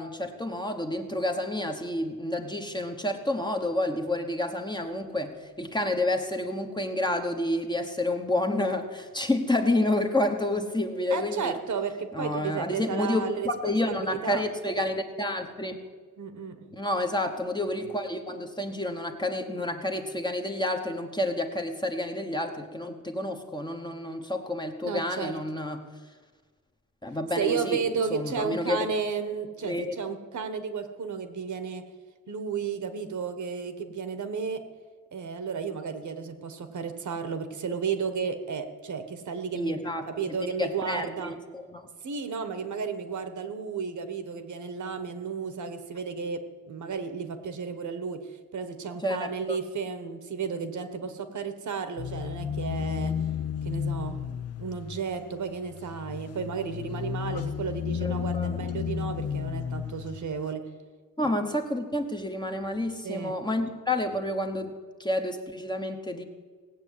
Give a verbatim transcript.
in un certo modo, dentro casa mia si agisce in un certo modo, poi al di fuori di casa mia comunque il cane deve essere comunque in grado di, di essere un buon cittadino per quanto possibile. Eh quindi, certo, perché poi no, tu devi ad esempio, motivo per il quale io non accarezzo i cani degli altri. Mm-mm. No, esatto, motivo per il quale io quando sto in giro non, accare- non accarezzo i cani degli altri, non chiedo di accarezzare i cani degli altri perché non te conosco, non, non- non so com'è il tuo No, cane, certo. non... eh, va Se bene io così, vedo che c'è insomma, a un meno che... cane, cioè se c'è un cane di qualcuno che diviene lui, capito, che, che viene da me, eh, allora io magari chiedo se posso accarezzarlo, perché se lo vedo che, è, cioè, che sta lì, che Sì, mi, esatto, che capito, che vedi che mi è friendly, guarda, insomma. sì, no, ma che magari mi guarda lui, capito, che viene là, mi annusa, che si vede che magari gli fa piacere pure a lui, però se c'è un cane lì, Certo. fe- si vedo che gente posso accarezzarlo, cioè non è che è, che ne so, un oggetto, poi che ne sai, e poi magari ci rimani male se quello ti dice no, guarda, è meglio di no perché non è tanto socievole. No, ma un sacco di gente ci rimane malissimo, Sì. ma in generale proprio quando chiedo esplicitamente di